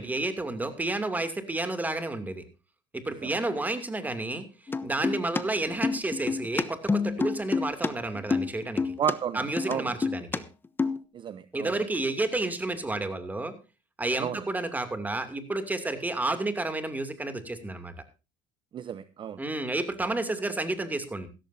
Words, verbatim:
ఏదైతే ఉందో పియానో వాయిస్తే పియానోది లాగానే ఉండేది. ఇప్పుడు పియానో వాయించినా కానీ దాన్ని మళ్ళీ ఎన్హాన్స్ చేసేసి కొత్త కొత్త టూల్స్ అనేది వాడుతూ ఉన్నారనమాట దాన్ని చేయడానికి, ఆ మ్యూజిక్ ని మార్చడానికి. ఇదివరకు ఏదైతే ఇన్స్ట్రుమెంట్స్ వాడేవాళ్ళు అవి ఎంత కూడా కాకుండా ఇప్పుడు వచ్చేసరికి ఆధునికరమైన మ్యూజిక్ అనేది వచ్చేసింది అనమాట. నిజమే. ఇప్పుడు తమన్ ఎస్ఎస్ గారు సంగీతం తీసుకోండి,